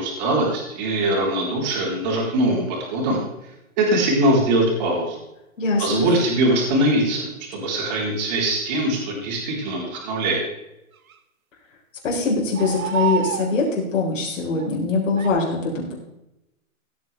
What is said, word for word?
Усталость или равнодушие даже к новым подходам — это сигнал сделать паузу. Ясно. Позволь себе восстановиться, чтобы сохранить связь с тем, что действительно вдохновляет. Спасибо тебе за твои советы и помощь сегодня. Мне было важно от этого